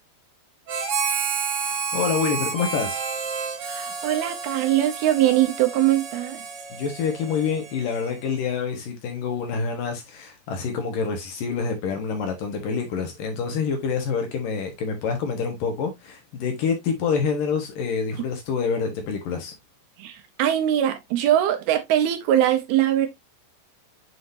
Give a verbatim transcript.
Hola Winifred, ¿cómo estás? Hola Carlos, yo bien, ¿y tú cómo estás? Yo estoy aquí muy bien y la verdad que el día de hoy sí tengo unas ganas así como que irresistibles de pegarme una maratón de películas. Entonces yo quería saber que me, que me puedas comentar un poco de qué tipo de géneros eh, disfrutas tú de ver de, de películas. Ay, mira, yo de películas, la verdad,